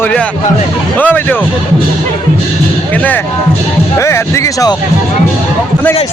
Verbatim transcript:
অ' বাইদেউ কেনে এই এদিকে চাওক মানে গাইছ